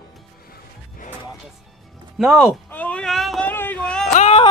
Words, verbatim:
No! Oh my god, let me go out! Oh!